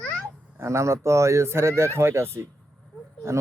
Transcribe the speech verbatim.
আমরা তো ছেড়ে দিয়ে খাওয়াইতেছি।